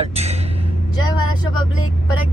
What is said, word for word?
Jai Maharashtra Public.